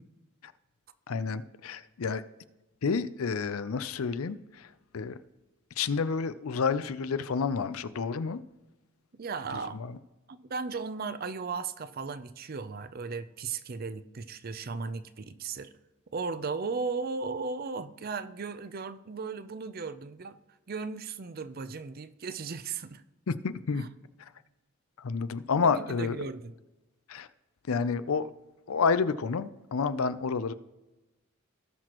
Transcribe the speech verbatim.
Aynen. Ya, şey, eee, nasıl söyleyeyim? Eee, içinde böyle uzaylı figürleri falan varmış. O doğru mu? Ya, Bilgin var mı? bence onlar ayahuasca falan içiyorlar. Öyle psikedelik, güçlü, şamanik bir iksir. Orada o gel gör, gör- böyle bunu gördüm. Gör- görmüşsündür bacım deyip geçeceksin. Anladım Tabii ama ki de eee, gördün. yani o o ayrı bir konu ama ben oraları